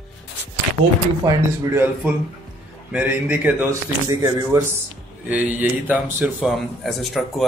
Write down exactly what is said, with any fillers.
Hope you find this video helpful. मेरे हिंदी के दोस्त, हिंदी के व्यूवर्स, यही था, सिर्फ हम ऐसे स्ट्रक हुआ